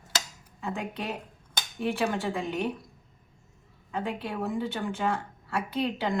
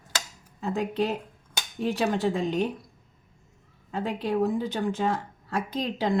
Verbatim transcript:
ಅದಕ್ಕೆ ಈ ಚಮಚದಲ್ಲಿ ಅದಕ್ಕೆ ಒಂದು ಚಮಚ ಅಕ್ಕಿ ಹಿಟ್ಟನ್ನು